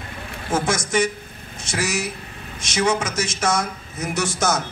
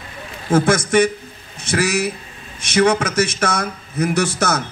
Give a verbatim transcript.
उपस्थित श्री शिवप्रतिष्ठान हिंदुस्तान